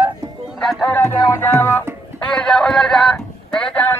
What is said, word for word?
जा छोरा के हो जाओ ये जा उधर जा ये जा